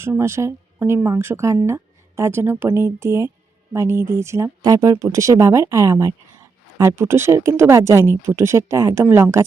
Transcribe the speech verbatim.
শ্বশুরমশাই উনি মাংস খান না, তার জন্য পনির দিয়ে বানিয়ে দিয়েছিলাম। তারপর পুটুসের বাবার আর আমার, আর পুটুসের কিন্তু বাদ যায়নি, পুটুসেরটা একদম লঙ্কা